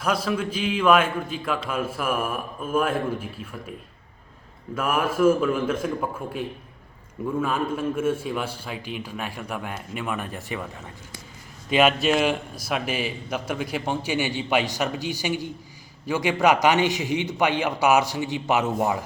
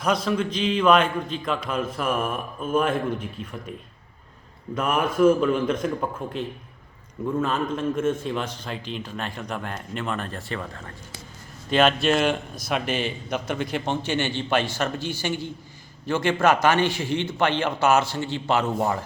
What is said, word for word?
ਸਾਧ ਸੰਗਤ ਜੀ, ਵਾਹਿਗੁਰੂ ਜੀ ਕਾ ਖਾਲਸਾ, ਵਾਹਿਗੁਰੂ ਜੀ ਕੀ ਫਤਿਹ। ਦਾਸ ਬਲਵੰਦਰ ਸਿੰਘ ਪੱਖੋਕੇ, ਗੁਰੂ ਨਾਨਕ ਲੰਗਰ ਸੇਵਾ ਸੁਸਾਇਟੀ ਇੰਟਰਨੈਸ਼ਨਲ ਦਾ ਮੈਂ ਨਿਮਾਣਾ ਜਿਹਾ ਸੇਵਾਦਾਰ ਹਾਂ ਜੀ। ਅਤੇ ਅੱਜ ਸਾਡੇ ਦਫ਼ਤਰ ਵਿਖੇ ਪਹੁੰਚੇ ਨੇ ਜੀ ਭਾਈ ਸਰਬਜੀਤ ਸਿੰਘ ਜੀ, ਜੋ ਕਿ ਭਰਾਤਾ ਨੇ ਸ਼ਹੀਦ ਭਾਈ ਅਵਤਾਰ ਸਿੰਘ ਜੀ ਪਾਰੋਵਾਲ,